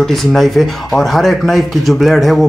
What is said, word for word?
छोटी सी नाइफ है और हर एक नाइफ की जो ब्लेड है वो